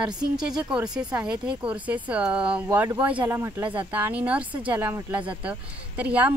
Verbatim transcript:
नर्सिंगचे जे courses आहेत हे courses ward boy ज्याला म्हटलं जातं आणि नर्स ज्याला म्हटलं जातं, तर ह्या